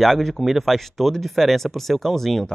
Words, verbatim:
E água de comida faz toda a diferença pro seu cãozinho, tá?